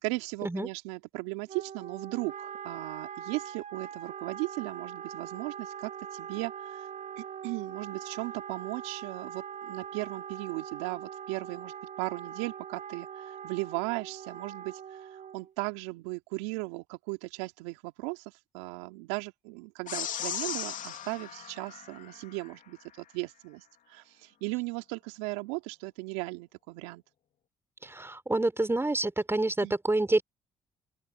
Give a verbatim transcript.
Скорее всего, Мгм. конечно, это проблематично, но вдруг, а, есть ли у этого руководителя, может быть, возможность как-то тебе, может быть, в чем-то помочь э, вот на первом периоде, да, вот в первые, может быть, пару недель, пока ты вливаешься, может быть, он также бы курировал какую-то часть твоих вопросов, а, даже м, когда вот тебя не было, оставив сейчас э, на себе, может быть, эту ответственность. Или у него столько своей работы, что это нереальный такой вариант? Ой, ну ты знаешь, это, конечно, такой интересный